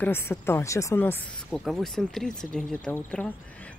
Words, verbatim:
Красота. Сейчас у нас сколько? восемь тридцать где-то утра.